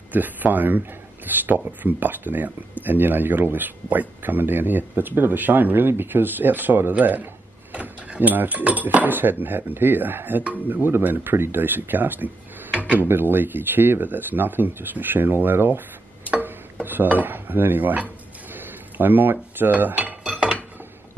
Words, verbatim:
the foam to stop it from busting out. And you know, you've got all this weight coming down here. But it's a bit of a shame really, because outside of that, you know, if, if this hadn't happened here, it, it would have been a pretty decent casting. A little bit of leakage here, but that's nothing, just machine all that off. So, anyway, I might, uh,